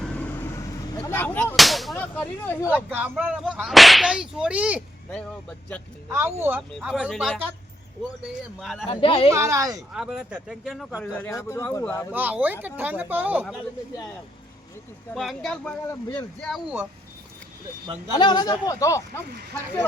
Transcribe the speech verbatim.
Bengal